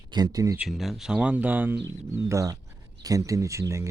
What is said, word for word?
kentin içinden. Samandağ'ın da kentin içinden